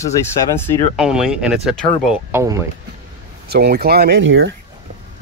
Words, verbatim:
This is a seven-seater only, and it's a turbo only. So when we climb in here,